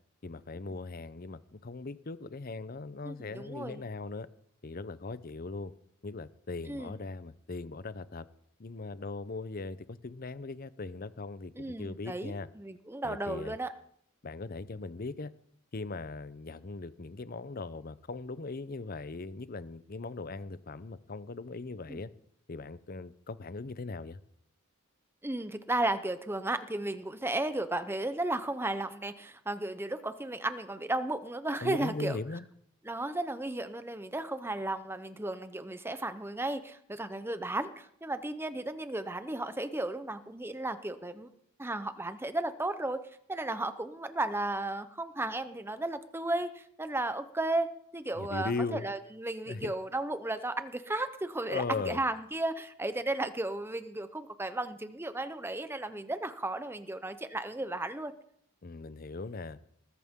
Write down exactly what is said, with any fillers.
khi mà phải mua hàng nhưng mà cũng không biết trước là cái hàng đó nó Ừm, sẽ đúng như thế rồi. nào nữa, thì rất là khó chịu luôn. Nhất là tiền bỏ Ừm. ra mà, tiền bỏ ra là thật, nhưng mà đồ mua về thì có xứng đáng với cái giá tiền đó không thì cũng chưa Ừm, biết đấy, nha. mình cũng đau Vậy đầu thì, à, luôn á. bạn có thể cho mình biết á, khi mà nhận được những cái món đồ mà không đúng ý như vậy, nhất là những cái món đồ ăn thực phẩm mà không có đúng ý như vậy á, Ừm. thì bạn, ờ, có phản ứng như thế nào vậy? Ừm, thực ra là, kiểu, thường á, thì mình cũng sẽ, kiểu, cảm thấy rất là không hài lòng này, và, kiểu, nhiều lúc có khi mình ăn mình còn bị đau bụng nữa cơ, Ừ, nên đó là, nguy kiểu, hiểm lắm. đó, rất là nguy hiểm luôn nên mình rất là không hài lòng và mình thường là, kiểu, mình sẽ phản hồi ngay với cả cái người bán. Nhưng mà tuy nhiên thì tất nhiên người bán thì họ sẽ, kiểu, lúc nào cũng nghĩ là, kiểu, cái hàng họ bán sẽ rất là tốt rồi, thế nên là họ cũng vẫn bảo là "Không, hàng em thì nó rất là tươi, rất là ô kê." Như kiểu, Nghe điêu ờ, có thể điêu. là mình bị, kiểu, đau bụng là do ăn cái khác chứ không phải là ăn cái Ờ. hàng kia. Ấy, thế nên là, kiểu, mình, kiểu, không có cái bằng chứng, kiểu, ngay lúc đấy nên là mình rất là khó để mình, kiểu, nói chuyện lại với người bán luôn. Ừm, mình hiểu nè.